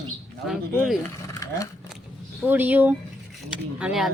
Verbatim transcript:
પૂરી પૂરીઓ અને